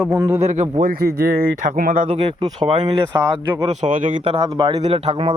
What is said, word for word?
বন্ধুদেরকে বলছি যে এই ঠাকুমা দাদুকে একটু সবাই মিলে সাহায্য করে সহযোগিতার হাত বাড়িয়ে দিলে ঠাকুমা